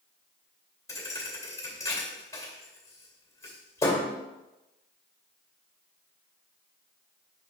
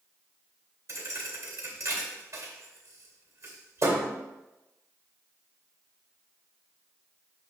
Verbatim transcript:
(no speech)